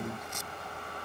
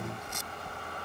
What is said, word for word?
(no speech)